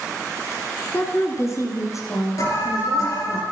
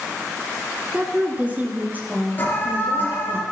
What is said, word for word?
Several busy routes form the West Fork.